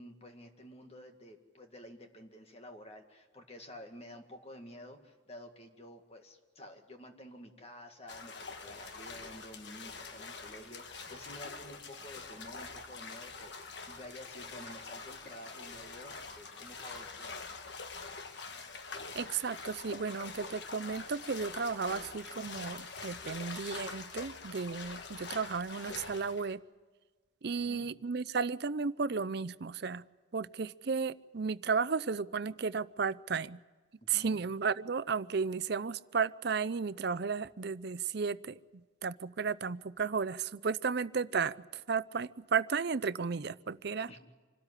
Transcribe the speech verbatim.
pues, en este mundo desde, pues, de la independencia laboral, porque, ¿sabes? Me da un poco de miedo, dado que yo, pues, ¿sabes? Yo mantengo mi casa, me preocupo del arriendo, mi hija está en el colegio, entonces sí me da como un poco de temor, un poco de miedo que vaya a decir, bueno, me salgo el trabajo y luego, eh, ¿cómo pago las cosas? Exacto, sí. Bueno, aunque te comento que yo trabajaba así como dependiente de, yo trabajaba en una sala web y me salí también por lo mismo, o sea, porque es que mi trabajo se supone que era part-time. Sin Ujú. embargo, aunque iniciamos part-time y mi trabajo era desde siete, tampoco era tan pocas horas, supuestamente ta- ta- part-time entre comillas, porque era